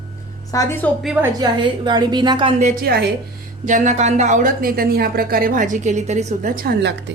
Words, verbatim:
साधी सोपी भाजी आहे आणि बिना कांद्याची आहे. ज्यांना कांदा आवडत नाही त्यांनी ह्या प्रकारे भाजी केली तरी सुद्धा छान लागते.